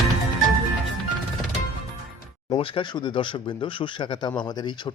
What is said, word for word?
নমস্কার সুধী দর্শকবৃন্দ, সুস্বাগতম আমাদের এই ছোট